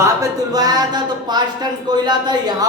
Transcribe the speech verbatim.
यहाँ पे तुलवाया था तो पांच टन कोयला था, यहाँ